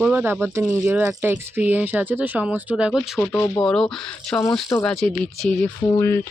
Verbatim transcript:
করবো, তারপর তো নিজেরও একটা এক্সপিরিয়েন্স আছে। তো সমস্ত দেখো ছোট বড় সমস্ত গাছে দিচ্ছি, যে ফুল